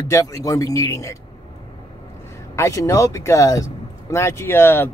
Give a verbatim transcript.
definitely going to be needing it. I should know because when I actually uh,